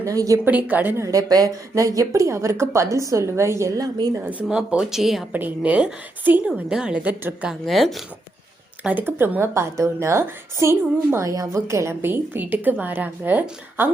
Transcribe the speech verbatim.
நான் எப்படி கடன் அடைப்பேன், நான் எப்படி அவருக்கு பதில் சொல்லுவேன், எல்லாமே நாசமாக போச்சே அப்படின்னு சீனு வந்து அழுதுட்ருக்காங்க. அதுக்கப்புறமா பார்த்தோன்னா சீனுவும் மாயாவும் கிளம்பி வீட்டுக்கு வராங்க. அங்கே